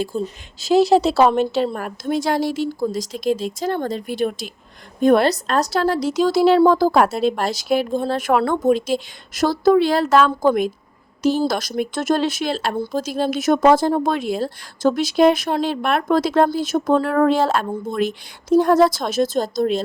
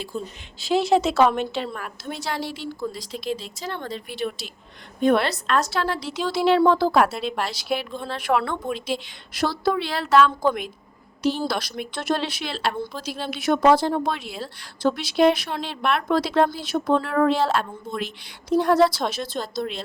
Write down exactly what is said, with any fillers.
দেখুন, সেই সাথে কমেন্টের মাধ্যমে জানিয়ে দিন কোন দেশ থেকে দেখছেন আমাদের ভিডিওটি। ভিউয়ার্স, আজ টানা দ্বিতীয় দিনের মতো কাতারে বাইশ ক্যারেট গহনা স্বর্ণ ভরিতে সত্তর রিয়াল দাম কমে তিন দশমিক চৌচল্লিশ রিয়াল এবং প্রতি গ্রাম তিনশো পঁচানব্বই রিয়াল। চব্বিশ ক্যারেট স্বর্ণের বার প্রতি গ্রাম তিনশো পনেরো রিয়াল এবং ভরি তিন হাজার ছয়শো চুয়াত্তর রিয়াল।